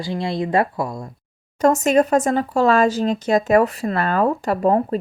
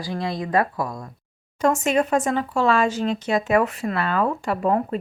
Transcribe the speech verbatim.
aí da cola. Então, siga fazendo a colagem aqui até o final, tá bom?